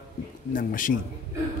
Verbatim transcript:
ng machine.